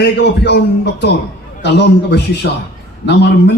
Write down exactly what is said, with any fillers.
Ego pion doktor kalon ka basisa namar